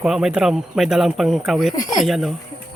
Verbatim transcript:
Kuha, may drum, may dalang pang kawit. Ayan, oh.